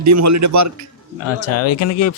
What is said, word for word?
ডিম holiday park. আচ্ছা, এখানে কি